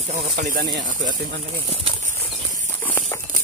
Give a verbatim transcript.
Ikaw kapalitan niya, ako atiman lagi.